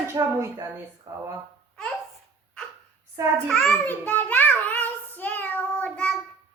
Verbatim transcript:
ჩამოიტანე ეს ყავა. ეს სადი